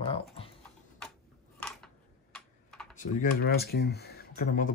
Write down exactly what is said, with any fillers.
Wow. So you guys were asking what kind of mother